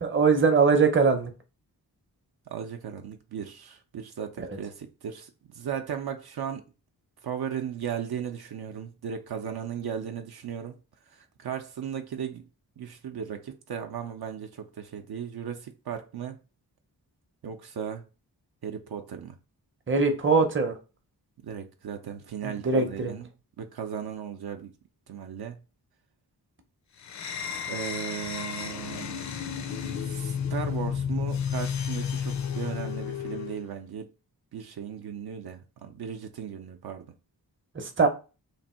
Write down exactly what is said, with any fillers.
O yüzden Alacakaranlık. Alacakaranlık bir. Bir zaten Evet. klasiktir. Zaten bak şu an favorinin geldiğini düşünüyorum. Direkt kazananın geldiğini düşünüyorum. Karşısındaki de güçlü bir rakip de ama bence çok da şey değil. Jurassic Park mı yoksa Harry Potter mı? Harry Potter. Direkt zaten final Direkt direkt. adayının ve kazanan olacağı büyük ihtimalle. Ee, Star Wars mu? Karşısındaki çok bir önemli bir film değil bence. Bir şeyin günlüğü de. Bridget'in günlüğü pardon. Stop.